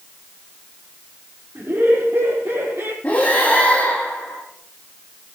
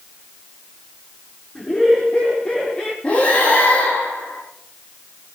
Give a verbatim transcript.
(no speech)